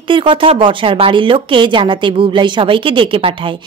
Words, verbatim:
সত্যির কথা বর্ষার বাড়ির লোককে জানাতে বুবলাই সবাইকে ডেকে পাঠায়।